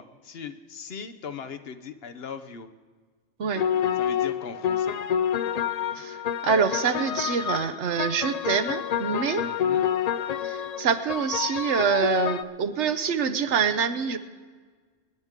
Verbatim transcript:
Si, si ton mari te dit I love you, ouais. Ça veut dire qu'en français. Alors, ça veut dire euh, je t'aime, mais ça peut aussi, euh, on peut aussi le dire à un ami.